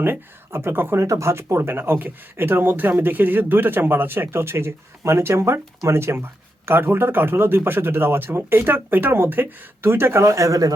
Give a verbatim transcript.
আপনার কখনো এটা ভাঁজ পড়বে না। ওকে, এটার মধ্যে আমি দেখিয়ে দিয়েছি দুইটা চেম্বার আছে, একটা হচ্ছে এই যে মানি চেম্বার মানি chamber, card holder card holder দুই পাশে দুটো দেওয়া আছে এবং এইটা এটার মধ্যে দুইটা কালার অ্যাভেলেবেল।